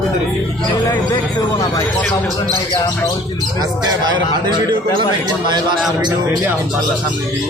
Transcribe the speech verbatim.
আজকে বাইরে মাঠের ভিডিও করলাম, এখন মায়ের বাসার ভিডিও হইলে এখন পাল্লা সামনে